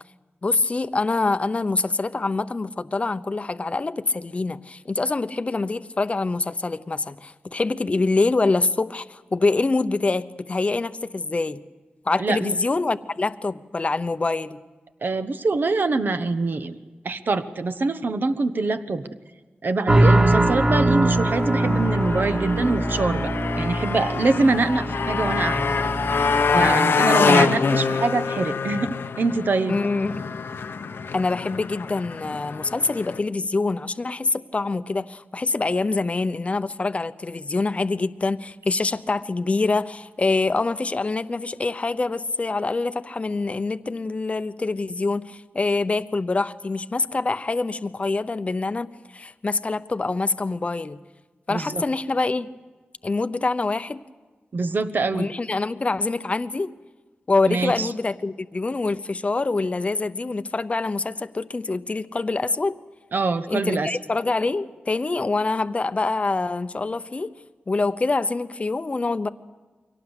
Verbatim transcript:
بصي، انا انا المسلسلات عامه بفضلها عن كل حاجه، على الاقل بتسلينا. انت اصلا بتحبي لما تيجي تتفرجي على مسلسلك مثلا، بتحبي تبقي بالليل ولا الصبح؟ وبايه المود بتاعك؟ بتهيئي نفسك ازاي؟ على لا. التلفزيون ولا على اللابتوب ولا على الموبايل؟ آه، بصي والله انا ما يعني احترت، بس انا في رمضان كنت اللابتوب. آه، بعد المسلسلات بقى الانجليش والحاجات دي بحب من الموبايل جدا، وفشار بقى يعني احب لازم انقنق في حاجه وانا قاعده. يعني انا لو ما نقنقتش في حاجه اتحرق. انت طيب؟ انا بحب جدا مسلسل يبقى تلفزيون عشان احس بطعمه كده، واحس بايام زمان ان انا بتفرج على التلفزيون عادي جدا. الشاشه بتاعتي كبيره، اه آه، ما فيش اعلانات، ما فيش اي حاجه، بس على الاقل فاتحه من النت من ال- التلفزيون. آه باكل براحتي، مش ماسكه بقى حاجه، مش مقيده بان انا ماسكه لابتوب او ماسكه موبايل. فانا حاسه ان بالظبط. احنا بقى ايه، المود بتاعنا واحد. بالظبط وان قوي. احنا انا ممكن اعزمك عندي واوريكي بقى ماشي. المود بتاع التلفزيون والفشار واللذاذه دي، ونتفرج بقى على مسلسل تركي. انت قلتي لي القلب الاسود، اه، انت القلب رجعي الاسود. اتفرجي عليه تاني، وانا هبدأ بقى ان شاء الله فيه. ولو كده اعزمك في يوم ونقعد بقى.